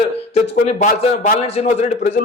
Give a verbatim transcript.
తెచ్చుకొని బాల బాలినేని శ్రీనివాసరెడ్డి ప్రజలు